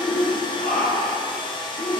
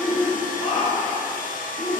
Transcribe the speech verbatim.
(no speech)